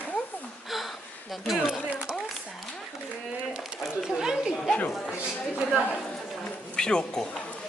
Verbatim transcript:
난 좀. 어, 싸. 네. 필요. 필요 없고.